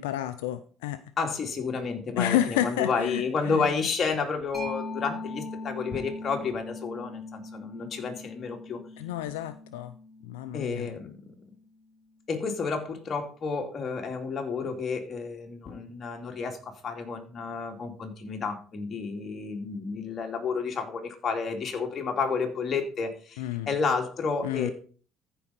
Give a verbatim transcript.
Parato, eh. Ah sì, sicuramente, poi alla fine quando vai quando vai in scena proprio durante gli spettacoli veri e propri vai da solo, nel senso non non ci pensi nemmeno più. Eh no, esatto, mamma mia. Ehm, e questo però purtroppo, uhm, è un lavoro che, ehm, non non riesco a fare con con continuità, quindi, mhmm, il lavoro diciamo con il quale dicevo prima pago le bollette Mh. è l'altro e Mh.